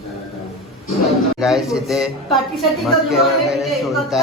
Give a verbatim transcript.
Guys इथे मटकी वगैरे सोडतात.